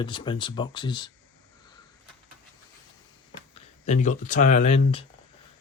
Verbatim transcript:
dispenser boxes. Then you've got the tail end,